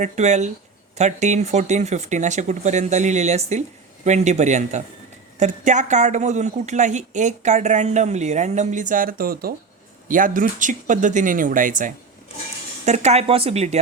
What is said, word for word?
Twelve thirteen fourteen fifteen असे कुठपर्यंत लिहिलेले असतील, ट्वेंटीपर्यंत. तर त्या कार्डमधून कुठलाही एक कार्ड रँडमली, रँडमलीचा अर्थ होतो यादृच्छिक पद्धतीने निवडायचा आहे. तर काय पॉसिबिलिटी